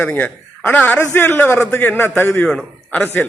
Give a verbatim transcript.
ஆனால் அரசியலில் வர்றதுக்கு என்ன தகுதி வேணும்? அரசியல்